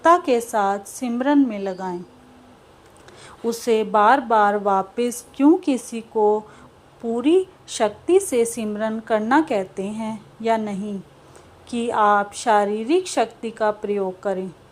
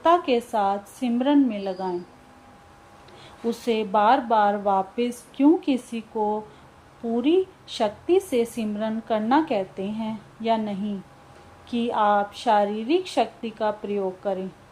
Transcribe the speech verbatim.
के साथ सिमरन में लगाएं। उसे बार बार वापस क्यों किसी को पूरी शक्ति से सिमरन करना कहते हैं या नहीं कि आप शारीरिक शक्ति का प्रयोग करें।